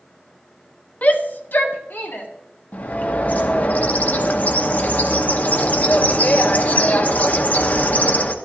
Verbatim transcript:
Mister Penis! Okay, I, I asked for you.